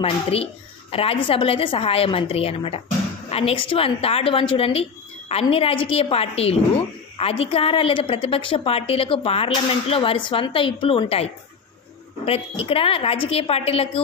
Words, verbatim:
మంత్రి, రాజ్యసభలో అయితే సహాయ మంత్రి అనమాట. ఆ నెక్స్ట్ వన్ థర్డ్ వన్ చూడండి, అన్ని రాజకీయ పార్టీలు అధికార లేదా ప్రతిపక్ష పార్టీలకు పార్లమెంట్లో వారి స్వంత విప్పులు ఉంటాయి. ప్ర ఇక్కడ రాజకీయ పార్టీలకు